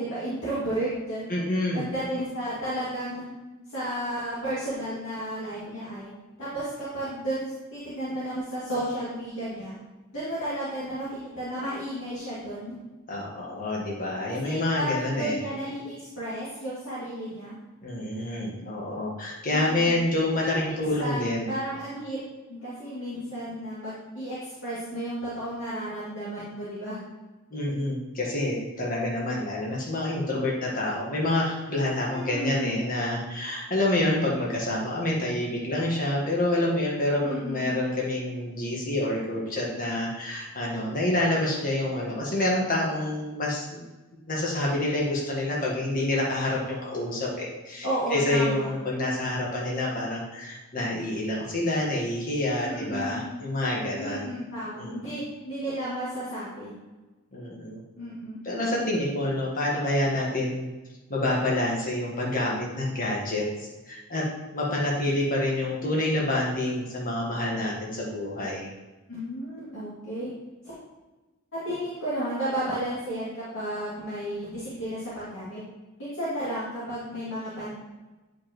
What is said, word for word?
'di ba, introvert. Mm. Pagdating sa talagang sa personal na life niya ay. Tapos kapag dun titignan mo naman sa social media niya, dun mo talaga na makikita na maingay siya dun. Oo, 'di ba? Eh, may Kasi mga parang gano'n, dun eh. niya nai-express yung sarili niya. Mm, oo. Kaya medyo malaking tulong Minsan din. parang ang hirap din kasi minsan na 'pag i-express mo yung totoong nararamdaman mo, 'di ba? Mm, kasi talaga naman lalo na sa mga introvert na tao, may mga kakampihan akong ganyan, Mm. eh, na alam mo 'yun, 'pag magkasama kami tahimik lang siya, pero alam mo 'yun, pero 'pag Mm. meron kaming G C or group chat na ano, nailalabas niya yung ano kasi merong taong mas nasasabi nila yung gusto nila 'pag hindi nila kaharap yung kausap, eh. Oo, Kaysa tama. yung 'pag nasa harapan nila parang naiilang sila, nahihiya, 'di ba? Mm. Yung mga gano'n. Mm, tama. Hindi Mm. hindi nila masasabi. Mm. Mm. Pero sa tingin mo 'no, paano kaya natin mababalanse yung paggamit ng gadgets at mapanatili pa rin yung tunay na bonding sa mga mahal natin sa buhay? Hmm, okey. Sa sa tingin ko naman nababalanse yan kapag may disiplina sa paggamit. Minsan na lang kapag may mga ban